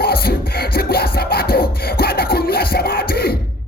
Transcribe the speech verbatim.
siku ya Sabato kwenda kunywesha maji.